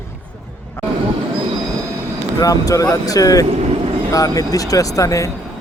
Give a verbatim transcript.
Tram চলে যাচ্ছে তার নির্দিষ্ট স্থানে।